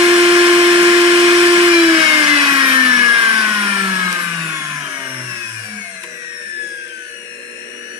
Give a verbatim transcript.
(no speech)